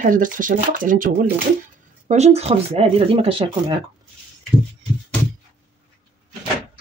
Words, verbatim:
حاجه درت فشله فقط عجنته هو الاول وعجنت الخبز عادي ديما كنشاركو معاكم.